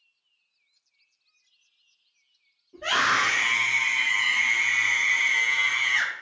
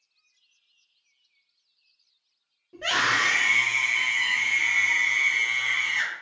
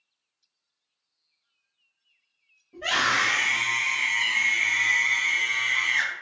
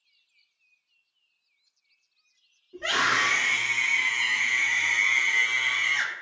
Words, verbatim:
(no speech)